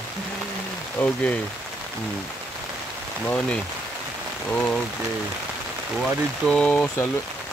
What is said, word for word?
Okay. Hmm. Mau ni. Okay. Oh, ada tu. Salut.